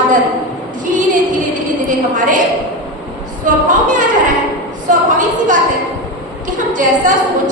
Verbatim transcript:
धीरे धीरे धीरे धीरे हमारे स्वभाव में आ जा रहा है। स्वाभाविक सी बात है कि हम जैसा सोच